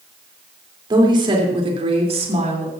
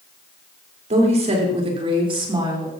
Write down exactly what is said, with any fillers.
Though he said it with a grave smile,